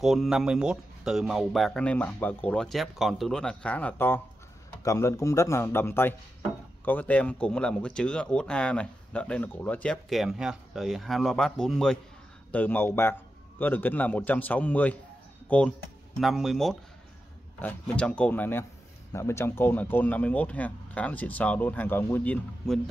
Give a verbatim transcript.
côn năm mươi mốt từ màu bạc anh em ạ, và cổ loa chép còn tương đối là khá là to, cầm lên cũng rất là đầm tay, có cái tem cũng là một cái chữ u ét a này. Đó, đây là cổ loa chép kèn ha, rồi hai loa bass bốn mươi từ màu bạc, có đường kính là một trăm sáu mươi, côn năm mươi mốt. Đây, bên trong côn này anh em, đó, bên trong côn là côn năm mươi mốt ha, khá là xịn sò luôn, hàng còn nguyên zin nguyên